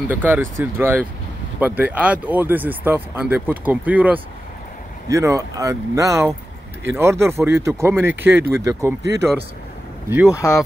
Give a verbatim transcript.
The car is still drive, but they add all this stuff and they put computers, you know, and now in order for you to communicate with the computers, you have